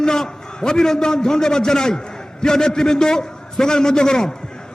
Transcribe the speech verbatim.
অভিনন্দন ধন্যবাদ জানাই। প্রিয় নেতৃবৃন্দ, স্লোগান বন্ধ করুন।